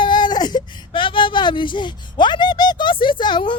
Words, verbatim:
bàbá bá mi ṣe wọ́n ní bí kò sí tàwọn.